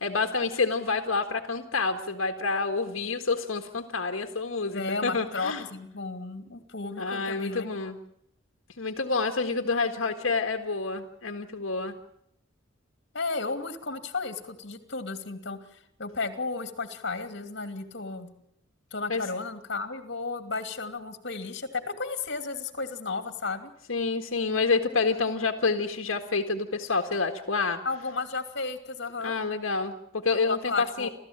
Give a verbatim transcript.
É basicamente você não vai lá pra cantar, você vai pra ouvir os seus fãs cantarem a sua música. É uma troca assim com o público, que é Ai, bem muito legal. bom. Muito bom. Essa dica do Red Hot é, é boa. É muito boa. É, eu, como eu te falei, eu escuto de tudo, assim, então eu pego o Spotify, às vezes ali tô, tô na Mas, carona no carro e vou baixando algumas playlists, até pra conhecer, às vezes, coisas novas, sabe? sim, sim. Mas aí tu pega então já playlist já feita do pessoal, sei lá, tipo, ah, Algumas já feitas, aham. ah, legal. Porque eu, eu não Coloco tenho lá, tipo, paciência.